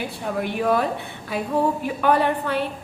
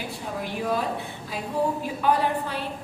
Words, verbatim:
How are you all? I hope you all are fine.